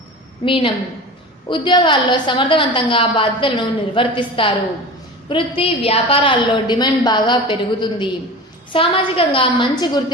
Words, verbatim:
మీనం, ఉద్యోగాల్లో సమర్థవంతంగా బాధ్యతలను నిర్వర్తిస్తారు. వృత్తి వ్యాపారాల్లో డిమాండ్ బాగా పెరుగుతుంది. సామాజికంగా మంచి గుర్తింపు